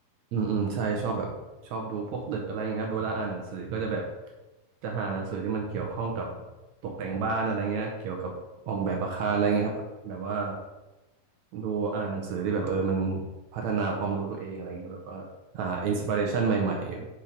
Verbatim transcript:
อืมอืมใช่ชอบแบบชอบดูพวกตึกอะไรอย่างเงี้ยครับเวลาอ่านหนังสือก็จะแบบจะหาหนังสือที่มันเกี่ยวข้องกับตกแต่งบ้านอะไรเงี้ยเกี่ยวกับออกแบบอาคารอะไรเงี้ยครับแบบว่าดูอ่านหนังสือที่แบบเออมันพัฒนาความรู้ตัวเองอะไรเงี้ยแบบว่าหาอินสปิเรชันใหม่ๆ